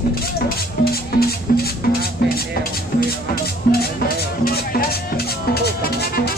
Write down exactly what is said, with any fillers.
(no speech)